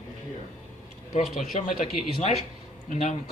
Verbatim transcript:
Просто що ми такі, і знаєш, нам